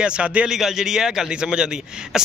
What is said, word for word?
सादे वाली गल जी है गल नहीं समझ आती।